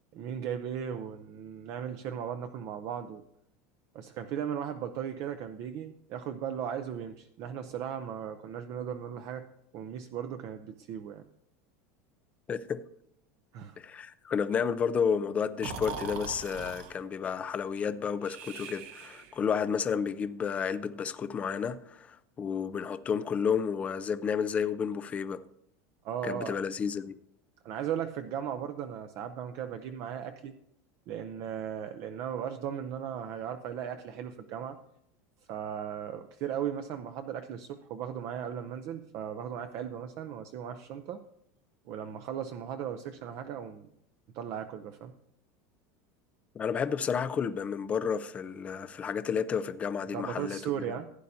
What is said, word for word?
مين جايب ايه، ونعمل شير مع بعض، ناكل مع بعض و... بس كان في دايما واحد بلطجي كده كان بيجي ياخد بقى اللي هو عايزه ويمشي، ده احنا الصراحة ما كناش بنقدر نقول له حاجة، والميس برضه كانت بتسيبه يعني. كنا بنعمل برضو موضوع الديش بارتي ده، بس آه، كان بيبقى حلويات بقى وبسكوت وكده. كل واحد مثلا بيجيب آه، علبة بسكوت معينة، وبنحطهم كلهم وزي بنعمل زي اوبن بوفيه بقى. اه كانت بتبقى اه لذيذة دي. انا عايز اقول لك في الجامعة برضه انا ساعات بعمل كده، بجيب معايا اكلي، لان لان انا مبقاش ضامن ان انا هيعرف الاقي اكل حلو في الجامعة. فكتير قوي مثلا بحضر اكل الصبح وباخده معايا قبل ما انزل، فباخده معايا في علبة مثلا واسيبه معايا في الشنطة، ولما اخلص المحاضرة او السكشن او حاجة اقوم مطلع اكل بقى، فاهم؟ انا بحب بصراحة اكل ب- من بره في ال- في الحاجات اللي هي بتبقى في الجامعة دي، بتاع بطاطس المحلات سوري وكده. ها.